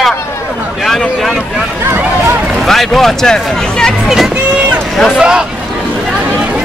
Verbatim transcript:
Piano, piano, piano. Vai, boh, c'è. Lo so.